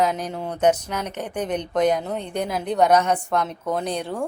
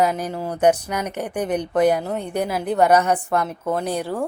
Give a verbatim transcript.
నేను దర్శనానికి అయితే వెళ్ళిపోయాను. ఇదేనండి వరాహస్వామి కోనేరు.